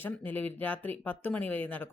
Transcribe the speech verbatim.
ശേഷം നിലവിൽ രാത്രി പത്ത് മണി വരെ നടക്കും.